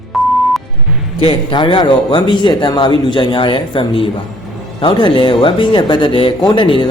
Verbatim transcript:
ကဲဒါတွေကတော့ One Piece ရဲ့တန်မာပြီးလူကြိုက်များတဲ့ family တွေပါနောက်ထပ်လည်း One Piece နဲ့ပတ်သက်တဲ့ content တွေ